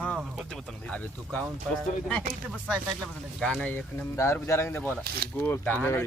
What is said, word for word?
अरे तू काहून गाणं एक नंबर दहा रुपये द्यायला बोला गोल